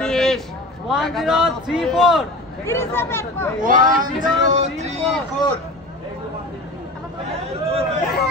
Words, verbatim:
one zero three four. one zero three four.